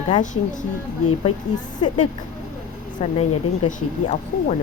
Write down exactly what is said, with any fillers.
gashinki ya yi baƙi siɗik sannan ya dinga sheƙi a kowane